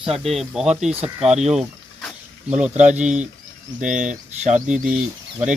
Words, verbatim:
ਸਾਡੇ ਬਹੁਤ ਹੀ ਸਤਿਕਾਰਯੋਗ ਮਲਹੋਤਰਾ ਜੀ ਦੇ ਸ਼ਾਦੀ ਦੀ ਵਰੇ